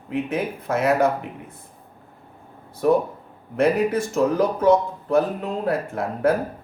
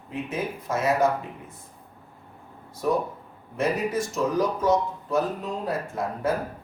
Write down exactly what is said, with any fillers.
we take five and a half degrees. So when it is twelve o'clock, twelve noon at London,